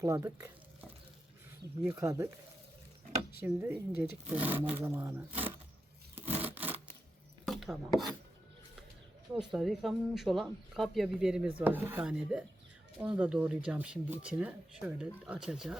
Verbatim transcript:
topladık. Yıkadık. Şimdi incecik doğrama zamanı. Tamam. Dostlar, yıkanmış olan kapya biberimiz var bir tane de. Onu da doğrayacağım şimdi içine. Şöyle açacağız.